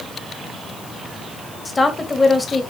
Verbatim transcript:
Stop at the Widow's Deep.